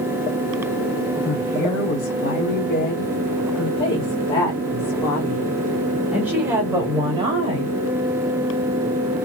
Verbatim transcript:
Her hair was fiery red, her face fat and spotty, and she had but one eye.